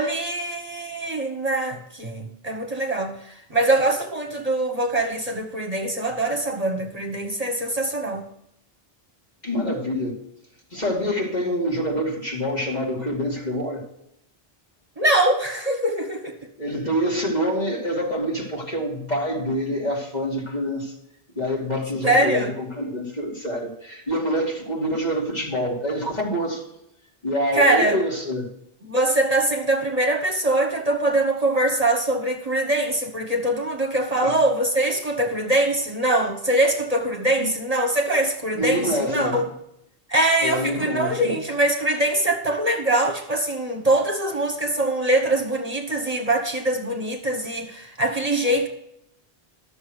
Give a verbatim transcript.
Nina, que é muito legal. Mas eu gosto muito do vocalista do Creedence, eu adoro essa banda, Creedence é sensacional. Que maravilha. Tu sabia que tem um jogador de futebol chamado Creedence Clearwater? Não! Ele tem esse nome exatamente porque o pai dele é fã de Creedence. E aí ele batizou ele com Creedence, sério. E o moleque ficou virou jogador de futebol. Aí ele ficou famoso. E aí, cara, é isso. Você tá sendo a primeira pessoa que eu tô podendo conversar sobre Creedence, porque todo mundo que eu falo, oh, você escuta Creedence? Não. Você já escutou Creedence? Não. Você conhece Creedence? Não. Não. É, eu fico, não, gente, mas Creedence é tão legal, tipo assim, todas as músicas são letras bonitas e batidas bonitas e aquele jeito